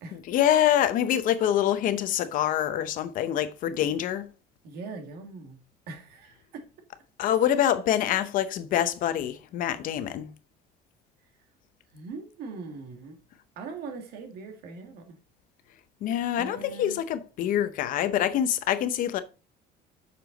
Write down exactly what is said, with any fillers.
Yeah, maybe like with a little hint of cigar or something, like for danger. Yeah, yum. Uh, what about Ben Affleck's best buddy, Matt Damon? Hmm. I don't want to say beer for him. No, I don't think he's like a beer guy, but I can I can see like